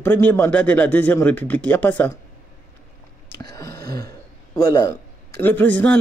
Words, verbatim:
Premier mandat de la Deuxième République, il n'y a pas ça. Voilà. Le président